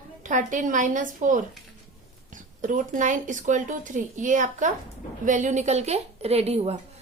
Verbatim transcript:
Thirteen minus four root nine equal to three, ये आपका value निकल के रेडी हुआ।